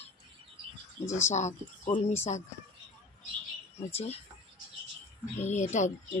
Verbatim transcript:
যে শাক, কলমি শাক হচ্ছে এই এটা